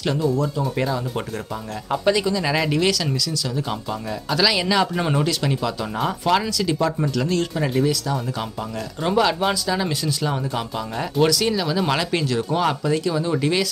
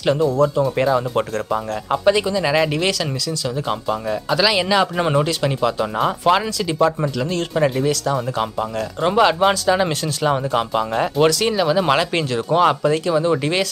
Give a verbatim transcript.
லிஸ்ட்ல வந்து ஒவ்வொருத்தவங்க பேரா வந்து போட்டுக்கிருப்பாங்க. அப்போதைக்கு வந்து நிறைய டிவைஸ் அண்ட் மிஷின்ஸ் வந்து காமிப்பாங்க. அதெல்லாம் என்ன அப்படின்னு நம்ம நோட்டீஸ் பண்ணி பார்த்தோம்னா ஃபாரன்சிக் டிபார்ட்மெண்ட்ல இருந்து யூஸ் பண்ண டிவைஸ் தான் வந்து காமிப்பாங்க. ரொம்ப அட்வான்ஸ்டான மிஷின்ஸ்லாம் வந்து காமிப்பாங்க. ஒரு சீன்ல வந்து மழை பெஞ்சிருக்கும். அப்போதைக்கு வந்து ஒரு டிவைஸ்